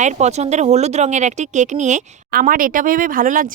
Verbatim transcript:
মায়ের পছন্দের হলুদ রঙের একটি কেক নিয়ে আমার এটা ভেবে ভালো লাগছে